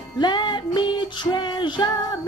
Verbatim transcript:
Let me treasure